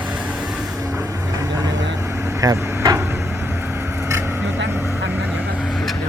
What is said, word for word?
ครับ